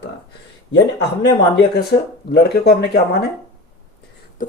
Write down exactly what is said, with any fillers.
यानी हमने मान लिया कैसे, लड़के को हमने क्या माने, तो